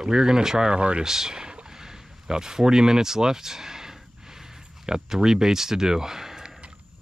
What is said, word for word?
We're gonna try our hardest. About forty minutes left. Got three baits to do.